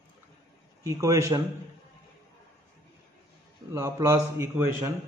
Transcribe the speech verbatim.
equation, Laplace equation